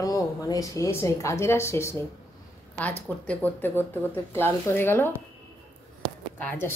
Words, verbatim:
মানে শেষ নেই, কাজের আর শেষ নেই। কাজ করতে করতে করতে করতে ক্লান্ত হয়ে গেল, কাজ আর